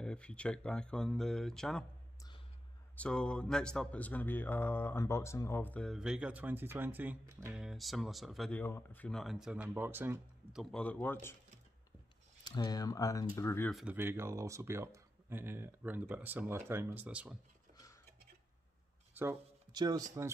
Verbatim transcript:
if you check back on the channel. So next up is going to be an unboxing of the Vega twenty twenty, uh, similar sort of video. If you're not into an unboxing, don't bother to watch. Um, and the review for the Vega will also be up uh, around about a similar time as this one. So cheers, thanks.